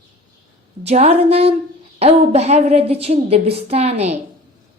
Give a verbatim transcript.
Carinan ew bi hev re diçin dibistanê.